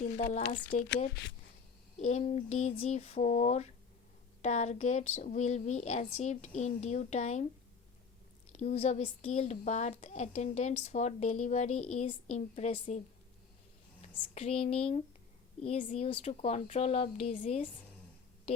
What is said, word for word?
in the last decade, M D G four targets will be achieved in due time. Use of skilled birth attendants for delivery is impressive. Screening is used to control of disease.